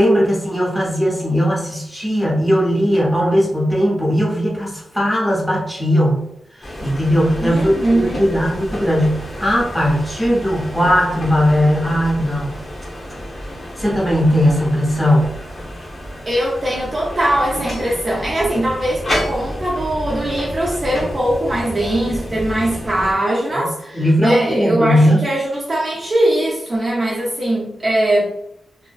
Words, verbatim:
Lembra que assim, eu fazia assim, eu assistia e eu lia ao mesmo tempo e eu via que as falas batiam, entendeu? Então foi um cuidado muito grande. A partir do quatro, Valéria, ai não. Você também tem essa impressão? Eu tenho total essa impressão. É assim, talvez por conta do, do livro ser um pouco mais denso, ter mais páginas, né? Eu acho que é justamente isso, né? Mas assim, é...